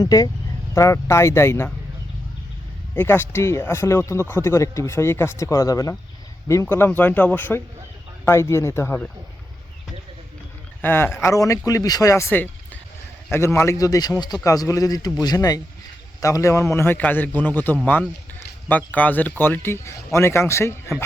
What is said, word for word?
তারা টাই দেয় না। এই কাজটি আসলে অত্যন্ত ক্ষতিকর একটি বিষয়, এই কাজটি করা যাবে না। বিম কলাম জয়েন্টে অবশ্যই টাই দিয়ে নিতে হবে। আরও অনেকগুলি বিষয় আছে, একজন মালিক যদি এই সমস্ত কাজগুলি যদি একটু বুঝে নেয় তাহলে আমার মনে হয় কাজের গুণগত মান বা কাজের কোয়ালিটি অনেকাংশেই